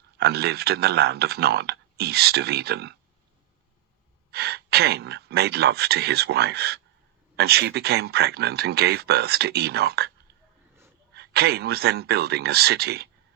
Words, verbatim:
and lived in the land of Nod, east of Eden. Cain made love to his wife, and she became pregnant and gave birth to Enoch. Cain was then building a city,